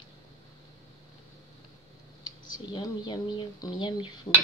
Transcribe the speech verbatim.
So yummy, yummy, yummy food.